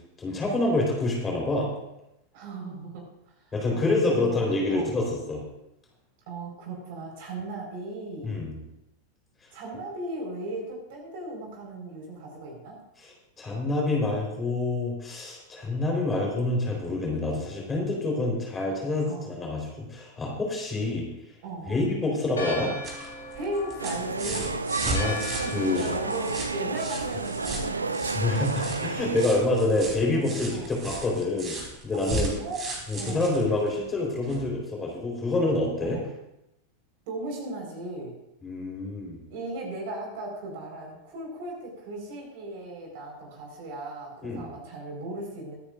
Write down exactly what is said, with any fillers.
좀 차분한 걸 듣고 싶어하나 봐. 약간 그래서 그렇다는 얘기를 들었었어. 어, 그렇구나. 잔나비. 음. 잔나비 외에도 밴드 음악하는 요즘 가수가 있나? 잔나비 말고 잔나비 말고는 잘 모르겠네. 나도 사실 밴드 쪽은 잘 찾아듣지 어, 않아가지고. 아, 혹시 어. 베이비복스라고 알아? 페이북스 알지? 아, 그 너무 옛날 가수였는데 아는데. 내가 얼마 전에 베이비복스를 직접 봤거든. 근데 나는 그 사람들 음악을 실제로 들어본 적이 없어가지고 그거는 어때? 너무 신나지. 음, 이게 내가 아까 그 말한 쿨 코요테 그 시기에 나왔던 가수야. 그래서 아마 음, 잘 모를 수 있는